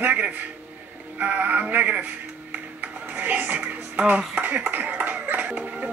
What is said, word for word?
Negative. Uh, I'm negative. Oh.